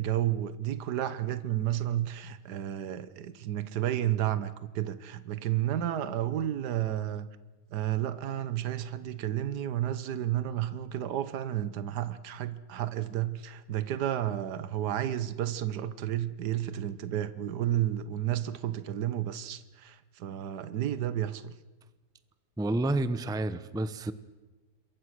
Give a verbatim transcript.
جو، دي كلها حاجات من مثلا آه، انك تبين دعمك وكده. لكن ان انا اقول آه، آه لا انا مش عايز حد يكلمني وانزل ان انا مخنوق كده، اه فعلا انت محقق حق حق في ده. ده كده هو عايز بس مش اكتر يل- يلفت الانتباه ويقول والناس تدخل تكلمه بس. فليه ده بيحصل؟ والله مش عارف، بس